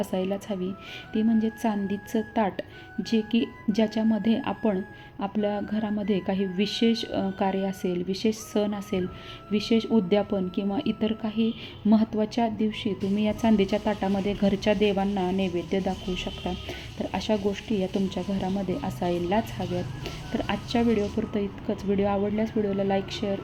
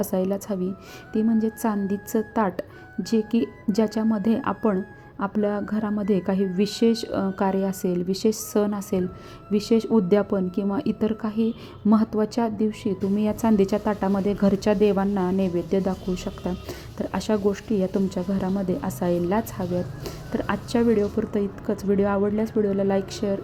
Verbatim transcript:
असायलाच हवी, ती म्हणजे चांदीचं ताट, जे की ज्याच्यामध्ये आपण आपल्या घरामध्ये काही विशेष कार्य असेल, विशेष सण असेल, विशेष उद्यापन किंवा इतर काही महत्त्वाच्या दिवशी तुम्ही या चांदीच्या ताटामध्ये घरच्या देवांना नैवेद्य दाखवू शकता. तर अशा गोष्टी या तुमच्या घरामध्ये असायलाच हव्यात. तर आजच्या व्हिडिओपुरतं इतकंच. व्हिडिओ आवडल्यास व्हिडिओला लाईक, शेअर